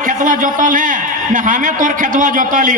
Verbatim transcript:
खेतवा जोतल है न हमें तोर खेतवा जोतल